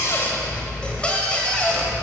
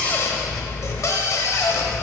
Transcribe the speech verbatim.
(no speech)